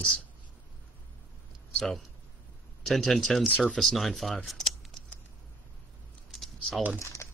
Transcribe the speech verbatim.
So ten ten ten surface nine five. Solid.